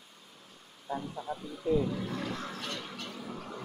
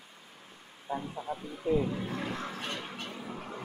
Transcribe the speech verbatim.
Tan sa Cavite.